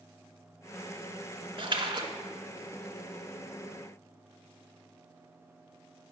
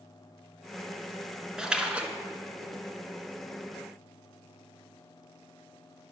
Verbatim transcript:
(no speech)